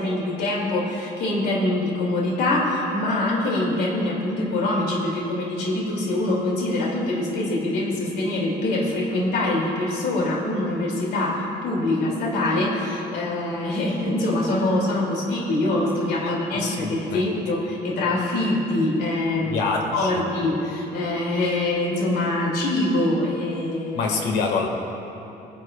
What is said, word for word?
di tempo che in termini di comodità, ma anche in termini appunto economici, perché come dicevi tu, se uno considera tutte le spese che deve sostenere per frequentare di persona un'università pubblica statale, eh, insomma sono, sono cospicui. Io ho studiato a Venezia, per esempio, e tra affitti, eh, viaggi, eh, insomma cibo. Eh, Ma hai studiato al